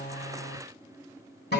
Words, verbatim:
(no speech)